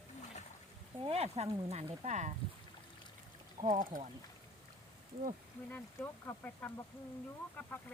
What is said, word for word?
เอ๊ะสั่งมือนั่นได้ป่ะคอขอนมือนั่นโจ๊กเขาไปตำบักหุ่งอยู่กับผัก